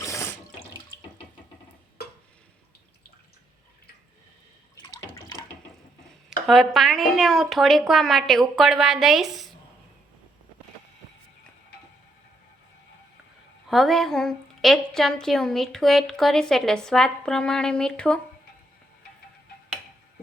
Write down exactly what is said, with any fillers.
હવે પાણીને હું થોડીક વાર માટે ઉકળવા દઈશ. હવે હું એક ચમચી હું મીઠું એડ કરીશ, એટલે સ્વાદ પ્રમાણે મીઠું.